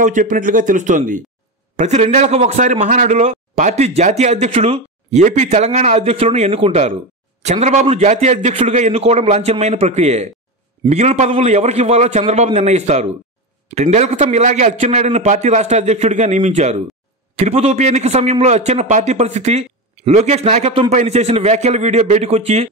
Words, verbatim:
చెప్పినట్లుగా తెలుస్తోంది. ప్రతి రెండేళ్లకు ఒకసారి మహానాడులో పార్టీ జాతీయ అధ్యక్షుడు, ఏపీ తెలంగాణ అధ్యక్షులను ఎన్నుకుంటారు. చంద్రబాబును జాతీయ అధ్యక్షుడిగా ఎన్నుకోవడం లాంఛనమైన ప్రక్రియ. మిగిలిన పదవులను ఎవరికి ఇవ్వాలో చంద్రబాబు నిర్ణయిస్తారు. రెండేళ్ల క్రితం ఇలాగే అచ్చెన్నాయుడిని పార్టీ రాష్ట్ర అధ్యక్షుడిగా నియమించారు. తిరుపతి ఉప ఎన్నిక సమయంలో అచ్చెన్న పార్టీ పరిస్థితి, లోకేష్ నాయకత్వంపై చేసిన వ్యాఖ్యల వీడియో బయటకొచ్చి